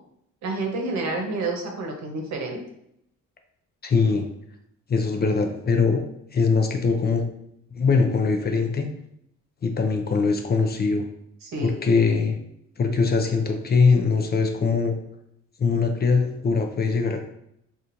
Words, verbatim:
La gente en general es miedosa con lo que es diferente. Sí, eso es verdad, pero es más que todo como, bueno, con lo diferente y también con lo desconocido, Sí, porque, porque, o sea, siento que no sabes cómo, cómo una criatura puede llegar